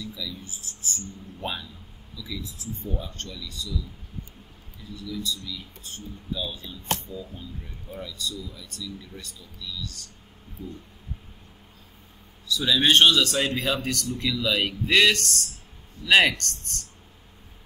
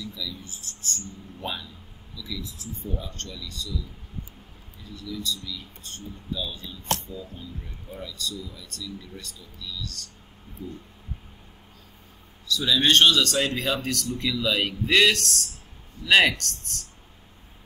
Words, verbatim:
I think I used two one. Okay, it's two four actually, so it is going to be two thousand four hundred. Alright, so I think the rest of these go. So dimensions aside, we have this looking like this. Next,